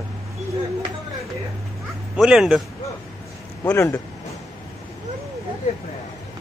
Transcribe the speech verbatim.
മൂലുണ്ട് മൂലുണ്ട്